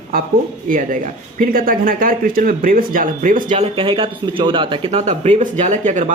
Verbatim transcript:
आपको ये आ जाएगा। फिर कहता है घनाकार क्रिस्टल में ब्रेविस जालक, ब्रेविस जालक कहेगा तो उसमें चौदह आता है। कितना होता है ब्रेविस जालक की अगर